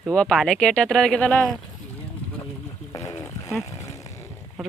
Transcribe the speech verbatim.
ಇವ ಪಾಲೆ ಕೇಟ್ ಹತ್ರ ಅದಕ್ಕಿದಲ್ಲ